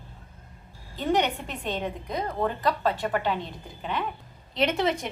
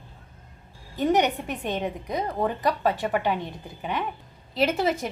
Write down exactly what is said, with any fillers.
இந்த ரெசிபி செய்கிறதுக்கு ஒரு கப் பச்சை பட்டாணி எடுத்துருக்கிறேன். எடுத்து வச்சிருக்க